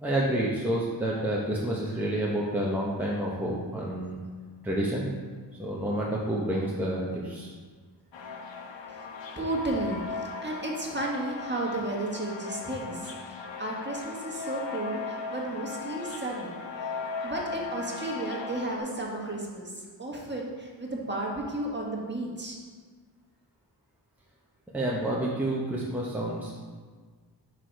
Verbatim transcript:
I agree. It shows that uh, Christmas is really about a long time of hope and tradition. So no matter who brings the gifts. Totally. And it's funny how the weather changes things. Our Christmas is so cold but mostly sunny. But in Australia, they have a summer Christmas, often with a barbecue on the beach. Yeah, barbecue Christmas sounds